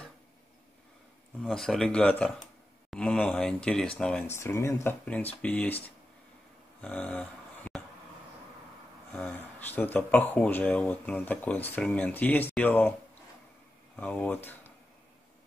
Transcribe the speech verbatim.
у нас аллигатор. Много интересного инструмента, в принципе, есть. Что-то похожее вот на такой инструмент есть, делал. Вот.